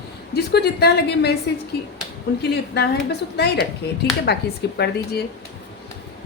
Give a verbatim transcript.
जिसको जितना लगे मैसेज की उनके लिए उतना है, बस उतना ही रखें, ठीक है, बाकी स्किप कर दीजिए।